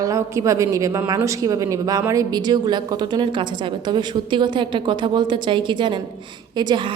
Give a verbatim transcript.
আল্লাহ কীভাবে নেবে বা মানুষ কীভাবে নেবে বা আমার এই ভিডিওগুলো কতজনের কাছে যাবে। তবে সত্যি কথা একটা কথা বলতে চাই কি জানেন, এই যে